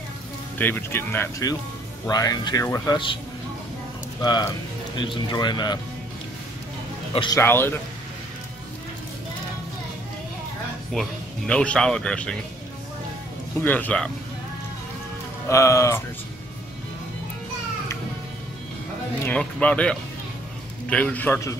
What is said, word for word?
David's getting that too. Ryan's here with us. Um, he's enjoying a, a salad with no salad dressing. Who does that? Uh, that's about it. David starts his